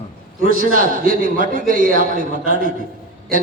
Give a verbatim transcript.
તૃષ્ણા જેની મટી ગઈ એ આપણી મટાડી દીધી.